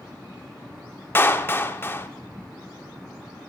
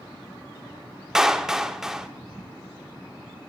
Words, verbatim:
(no speech)